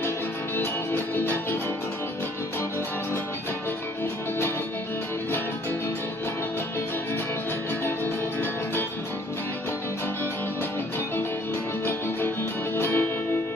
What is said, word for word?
(no speech)